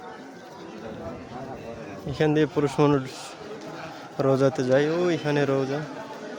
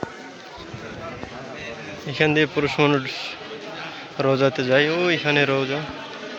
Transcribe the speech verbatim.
এখান দিয়ে পুরুষ মানুষ রোজাতে যায়, ও এখানে রোজা।